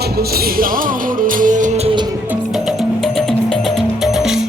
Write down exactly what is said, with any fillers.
శ్రీరాముడు